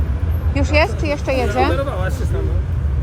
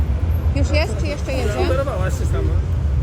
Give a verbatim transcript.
Już jest, czy jeszcze jedzie? Podarowała się sama.